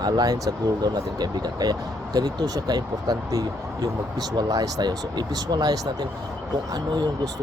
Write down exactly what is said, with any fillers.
align sa goal natin kaibigan. Kaya ganito siya ka-importante yung mag-visualize tayo. So i-visualize natin kung ano yung gusto